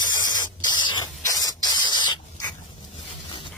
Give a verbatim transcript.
(no speech)